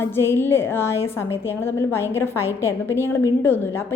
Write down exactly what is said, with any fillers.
ജയിലിൽ ആയ സമയത്ത് ഞങ്ങൾ തമ്മിൽ ഭയങ്കര ഫൈറ്റായിരുന്നു. പിന്നെ ഞങ്ങൾ മിണ്ടൊന്നുമില്ല. അപ്പം